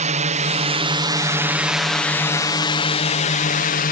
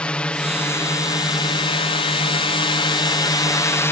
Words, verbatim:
(no speech)